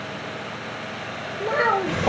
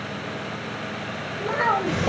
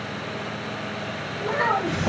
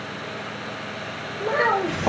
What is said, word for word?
Mom.